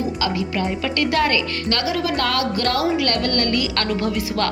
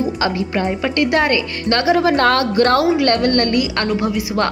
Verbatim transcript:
ಅಭಿಪ್ರಾಯಪಟ್ಟಿದ್ದಾರೆ. ನಗರವನ್ನ ground level ನಲ್ಲಿ ಅನುಭವಿಸುವ